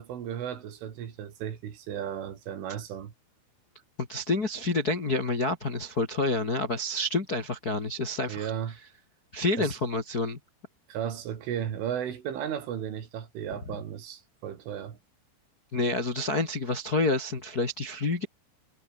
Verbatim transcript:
davon gehört. Das hört sich tatsächlich sehr, sehr nice an. Und das Ding ist, viele denken ja immer, Japan ist voll teuer, ne? Aber es stimmt einfach gar nicht. Es ist einfach Ja, Fehlinformation. krass, okay. Weil ich bin einer von denen, ich dachte, Japan ist voll teuer. Nee, also das Einzige, was teuer ist, sind vielleicht die Flüge.